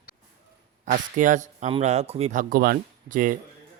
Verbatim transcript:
আজকে আজ আমরা খুবই ভাগ্যবান যে